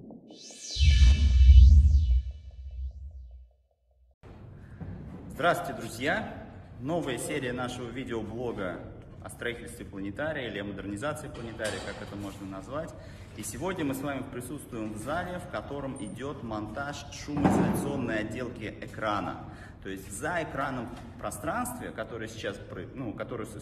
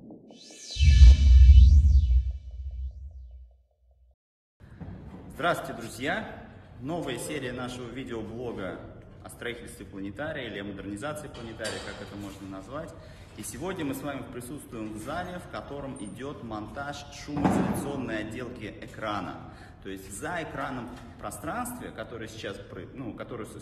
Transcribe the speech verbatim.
Здравствуйте, друзья! Новая серия нашего видеоблога о строительстве планетария или о модернизации планетария, как это можно назвать. И сегодня мы с вами присутствуем в зале, в котором идет монтаж шумоизоляционной отделки экрана. То есть за экраном пространстве, которое сейчас, ну, которое